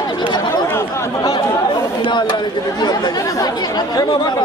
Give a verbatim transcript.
No,